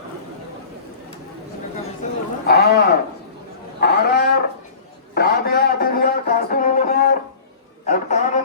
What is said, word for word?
আর